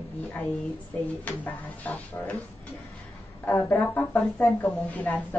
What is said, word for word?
I say in bahasa first. Uh, berapa persen kemungkinan